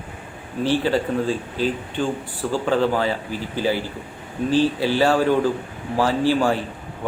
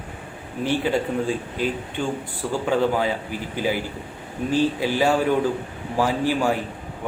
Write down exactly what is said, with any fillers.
നീ കിടക്കുന്നത് ഏറ്റവും സുഖപ്രദമായ വിരിപ്പിലായിരിക്കും. നീ എല്ലാവരോടും മാന്യമായി